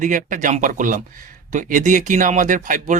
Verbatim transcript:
এদিকে একটা জাম্পার করলাম, তো এদিকে কিনা আমাদের ফাইভ ভোল্ট